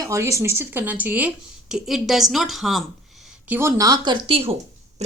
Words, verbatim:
और ये सुनिश्चित करना चाहिए कि इट डज़ नॉट हार्म, कि वो ना करती हो